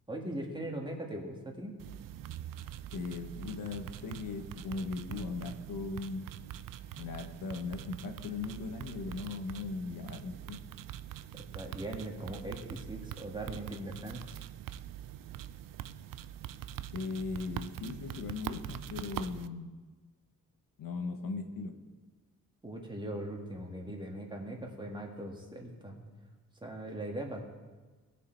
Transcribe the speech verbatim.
Oiti gestionare me kate gustati? Thì chúng ta tới kia công việc của bạn đặt tôi đặt đã thành phát trên những cái này thì nó nó giả y hay como X y o darle un inventante y sí se van pero no no son mi estilo. Pucha, yo el último que vi de Mecha Mecha fue Macros Delta, o sea la idea